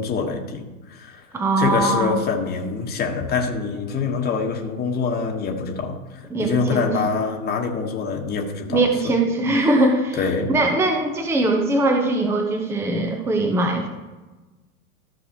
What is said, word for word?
作来定，这个是哦，很明显的。但是你究竟能找到一个什么工作呢？你也不知道。你也不究竟会在清楚。哪哪里工作呢？你也不知没道。所以，有签字。对。那那就是有计划，就是以后就是会买